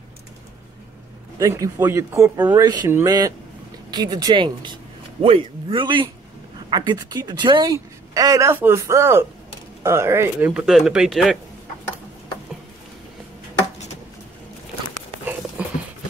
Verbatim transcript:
Thank you for your cooperation, man. Keep the change. Wait, really? I get to keep the change? Hey, that's what's up. Alright, let me put that in the paycheck.